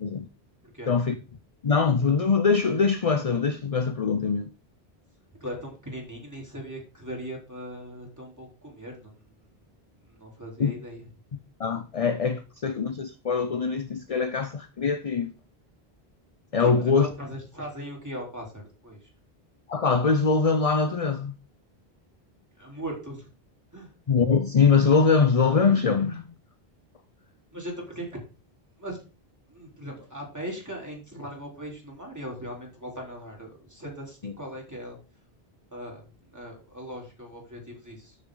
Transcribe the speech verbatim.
Então fica... Não, deixa, deixa, com essa, deixa com essa pergunta mesmo. Aquilo é tão pequenininho, nem sabia que daria para tão pouco comer, não, não fazia ideia. Ah, é, é que não sei se recorda quando eu disse que era caça recreativa. É Sim, o gosto. Fazem, fazem o que ao pássaro depois? Ah pá, depois devolvemos lá à natureza. Morto. Morto, sim, mas devolvemos, devolvemos sempre. Mas então porquê? Mas, por exemplo, há pesca em que se larga o peixe no mar e eles realmente voltar a nadar. Sendo assim, qual é que é a, a, a lógica, o objetivo disso?